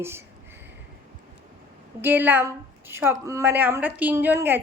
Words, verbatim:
গেলাম সব, মানে আমরা তিনজন গেছি।